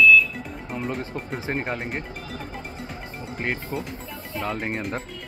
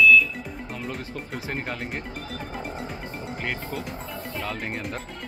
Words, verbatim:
हम लोग इसको फिर से निकालेंगे और प्लेट को डाल देंगे अंदर।